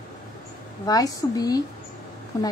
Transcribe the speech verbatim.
vai subir